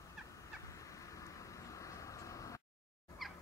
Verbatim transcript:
(no speech)